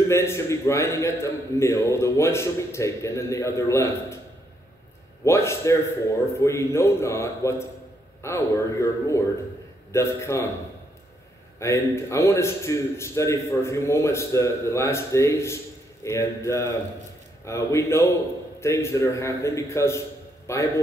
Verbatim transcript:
Two men shall be grinding at the mill, the one shall be taken, and the other left. Watch therefore, for ye know not what hour your Lord doth come. And I want us to study for a few moments the, the last days. And uh, uh, we know things that are happening because Bible